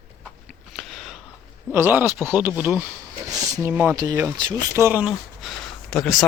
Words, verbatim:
А зараз, походу, буду знімати я цю сторону. Так само